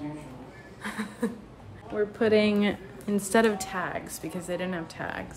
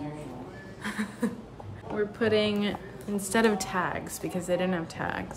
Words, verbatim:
We're putting, instead of tags, because they didn't have tags,